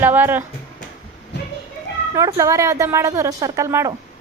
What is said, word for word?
Flower ನೋಡು, flower ಯಾವ್ದು ಮಾಡೋದು ಸರ್ಕಲ್ ಮಾಡು.